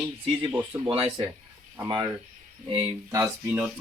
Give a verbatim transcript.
যি যি বস্তু বনাইছে আমাৰ এই ডাষ্টবিনত